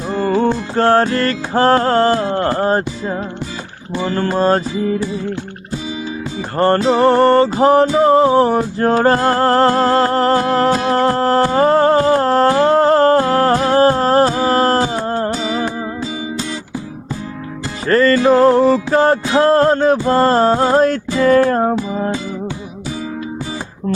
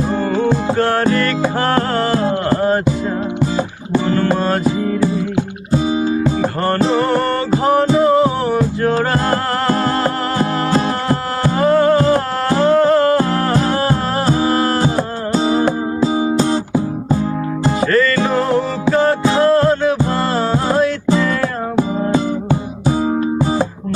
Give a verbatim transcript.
নৌকারে খাঁচা মন মাঝিরে ঘন ঘন জোড়া সেই নৌকা খান বাইতে আমার